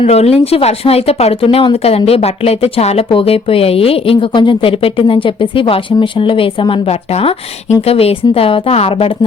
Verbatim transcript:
రోజుల నుంచి వర్షం అయితే పడుతూనే ఉంది కదండి, బట్టలు అయితే చాలా పోగైపోయాయి. ఇంకా కొంచెం తెరిపెట్టిందని చెప్పేసి వాషింగ్ మిషన్ లో వేసామని బట్ట. ఇంకా వేసిన తర్వాత ఆరబడుతుంది